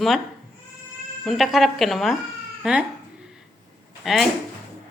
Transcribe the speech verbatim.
তোমার মনটা খারাপ কেন মা? হ্যাঁ এই